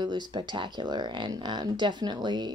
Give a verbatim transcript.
spectacular, and um, definitely